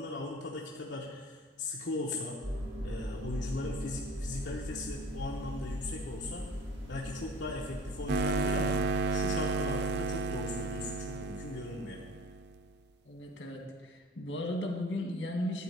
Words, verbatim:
Avrupa'daki kadar sıkı olsa, e, oyuncuların fizik, fizikalitesi bu anlamda yüksek olsa belki çok daha efektif oynanabilir ama şu şartlar altında çok doğru söylüyorsun, çok mümkün görünmüyor. Evet evet. Bu arada bugün yenmiş